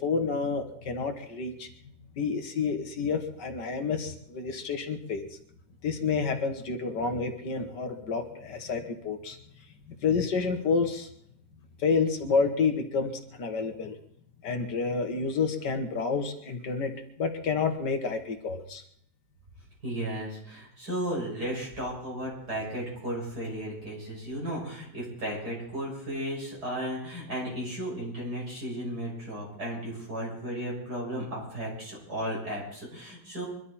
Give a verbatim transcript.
phone uh, cannot reach P C C F and I M S registration fails. This may happen due to wrong A P N or blocked S I P ports. If registration fails, fails, Vaulty becomes unavailable, and uh, users can browse internet but cannot make I P calls. Yes, so let's talk about packet code failure cases. You know, if packet code fails uh, an issue, internet season may drop and default variable problem affects all apps. So